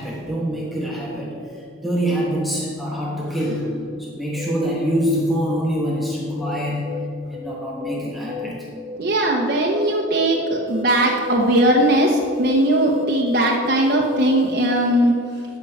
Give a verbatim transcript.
habit. Don't make it a habit. Dirty habits are hard to kill. So make sure that you use the phone only when it's required and not, not make it a habit. Yeah, when you take back awareness, when you take that kind of thing, um,